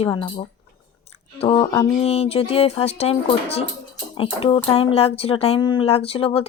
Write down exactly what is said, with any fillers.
বানাবো। তো আমি যদিও ফার্স্ট টাইম করছি, একটু টাইম লাগছিল টাইম লাগছিল বলতে